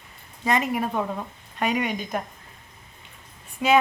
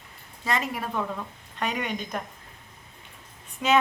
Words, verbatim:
ഞാനിങ്ങനെ തൊടണം, അതിന് വേണ്ടിയിട്ടാണ്. സ്നേഹ